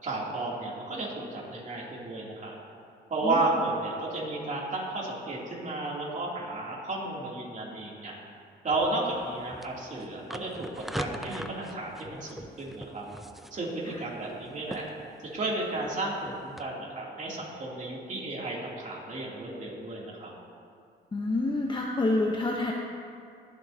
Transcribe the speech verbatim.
ข่าวปลอมเนี่ยมันก็จะถูกจับได้ง่ายขึ้นด้วยนะครับเพราะอืว่าคนเนี่ยก็มจะมีการตั้งข้อสังเกตขึ้นมาแล้วก็หาข้อมูลมายืนยันเองเนี่ยแล้วนอกจากนี้นะครับสื่อก็จะถูกกดดันให้มีมาตรฐานที่มันสูงขึ้นนะครับซึ่งพฤติกรรมแบบนี้นี่แหละจะช่วยในการสร้างภูมิคุ้มกันนะครับให้สังคมในยุคที่ เอ ไอ นำทางได้อย่างรวดเร็วด้วยนะครับ อืมถ้าคนรู้เท่าทัน